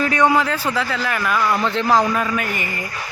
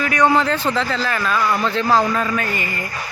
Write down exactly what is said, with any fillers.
व्हिडिओमध्ये सुद्धा त्याला ना म्हणजे मावणार नाही आहे.